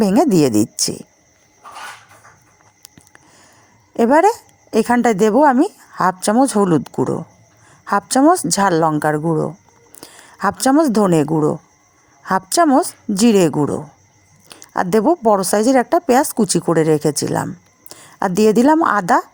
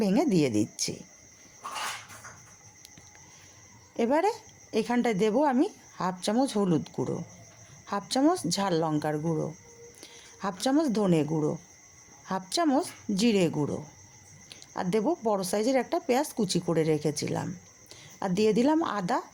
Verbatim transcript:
ভেঙে দিয়ে দিচ্ছি। এবারে এখানটায় দেব আমি হাফ চামচ হলুদ গুঁড়ো, হাফ চামচ ঝাল লঙ্কার গুঁড়ো, হাফ চামচ ধনে গুঁড়ো, হাফ চামচ জিরে গুঁড়ো, আর দেব বড় সাইজের একটা পেঁয়াজ কুচি করে রেখেছিলাম, আর দিয়ে দিলাম আদা